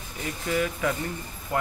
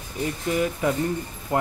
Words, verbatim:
एक टर्निंग